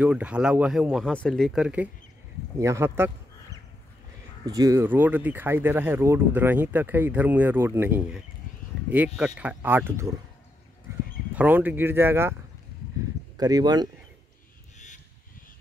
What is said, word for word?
जो ढाला हुआ है वहाँ से लेकर के यहाँ तक जो रोड दिखाई दे रहा है, रोड उधर ही तक है, इधर मुझे रोड नहीं है। एक कट्ठा आठ धुर फ्रंट गिर जाएगा, करीबन